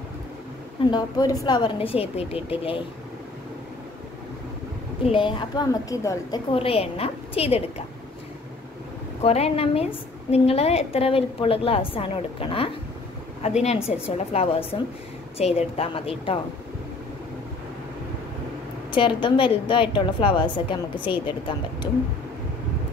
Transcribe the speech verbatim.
ഉണ്ടോ? അപ്പോൾ ഒരു ഫ്ലവറിൻ്റെ ഷേപ്പ് കിട്ടിയിട്ടില്ലേ ഇല്ലേ? അപ്പോൾ നമുക്ക് ഇതുപോലത്തെ കുറേ എണ്ണം ചെയ്തെടുക്കാം. കുറേ എണ്ണം മീൻസ് നിങ്ങൾ എത്ര വലിപ്പമുള്ള ഗ്ലാസ്സാണ് എടുക്കണം അതിനനുസരിച്ചുള്ള ഫ്ലവേഴ്സും ചെയ്തെടുത്താൽ മതി കേട്ടോ. ചെറുതും വലുതുമായിട്ടുള്ള ഫ്ലവേഴ്സൊക്കെ നമുക്ക് ചെയ്തെടുക്കാൻ പറ്റും.